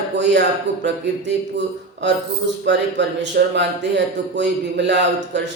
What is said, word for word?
कोई आपको प्रकृति और पुरुष पर परमेश्वर मानते हैं, तो कोई विमला उत्कर्ष